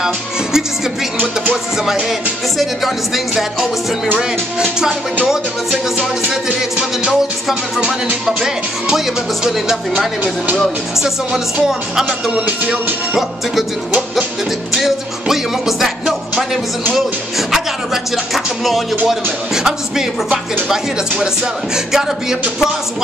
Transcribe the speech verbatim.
You're just competing with the voices in my head. They say the darndest things that always turn me red. Try to ignore them and sing a song instead that it's when the noise is coming from underneath my bed. William, it was really nothing. My name isn't William. Said someone is formed. I'm not the one to feel you. William, what was that? No, my name isn't William. I got a ratchet, I cock 'em low on your watermelon. I'm just being provocative. I hear that's what it's selling. Gotta be up to par. So